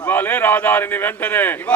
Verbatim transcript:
ఇవ్వాలి రహదారిని వెంటనే